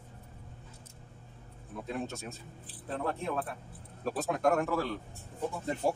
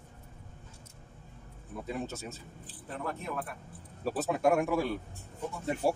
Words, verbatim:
No tiene mucha ciencia. ¿Pero no va aquí o va acá? Lo puedes conectar adentro del foco. Del foco.